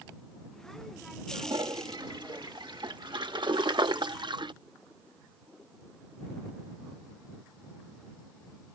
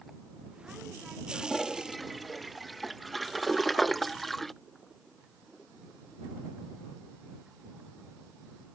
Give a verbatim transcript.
(no speech)